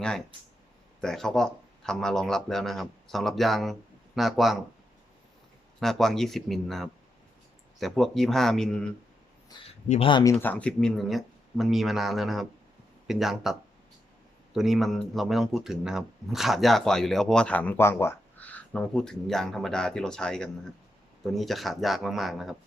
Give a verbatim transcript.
ง่ายแต่เขาก็ทำมารองรับแล้วนะครับสำหรับยางหน้ากว้างหน้ากว้างยี่สิบมิลนะครับแต่พวกยี่สิบห้ามิลยี่สิบห้ามิลสามสิบมิลอย่างเงี้ยมันมีมานานแล้วนะครับเป็นยางตัดตัวนี้มันเราไม่ต้องพูดถึงนะครับมันขาดยากกว่าอยู่แล้วเพราะว่าฐานมันกว้างกว่าเราพูดถึงยางธรรมดาที่เราใช้กันนะฮะตัวนี้จะขาดยากมากๆนะครับ